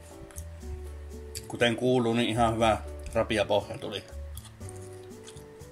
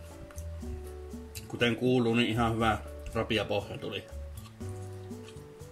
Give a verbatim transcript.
Kuten kuuluu, niin ihan hyvä rapia pohja tuli.